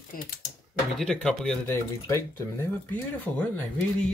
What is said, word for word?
Good. We did a couple the other day and we baked them. They were beautiful, weren't they? Really